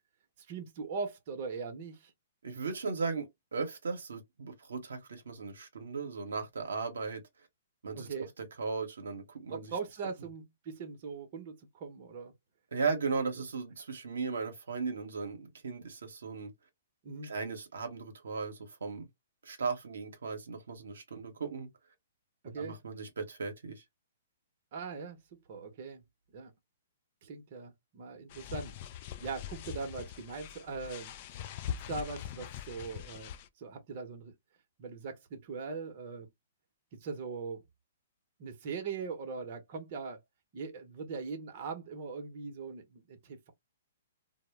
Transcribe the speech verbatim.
Streamst du oft oder eher nicht? Ich würde schon sagen, öfters, so b pro Tag vielleicht mal so 'ne Stunde, so nach der Arbeit. Man sitzt Okay. auf der Couch und dann guckt Bra man sich brauchst das du da so an. 'n bisschen so runterzukommen, oder? Ja, genau, das ist so zwischen mir, meiner Freundin, unserem Kind ist das so 'n Mhm. kleines Abendritual, so vorm Schlafengehen quasi noch mal so 'ne Stunde gucken und dann Okay. macht man sich bettfertig. Ah ja, super, okay. Ja, klingt ja mal interessant. Ja, guckt ihr dann was gemeins äh, gibt's da was, was so äh, so habt ihr da so 'n Ri weil du sagst Ritual, äh, gibt's da so 'ne Serie oder da kommt ja je wird ja jeden Abend immer irgendwie so 'ne 'ne TV